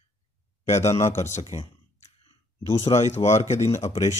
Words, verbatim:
पैदा ना कर सकें। दूसरा, इतवार के दिन ऑपरेशन